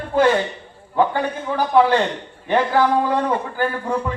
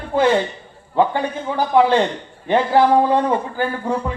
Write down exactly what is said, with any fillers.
పోయాయి, ఒక్కరికి కూడా పడలేదు. ఏ గ్రామంలోనూ ఒకటి రెండు గ్రూపులు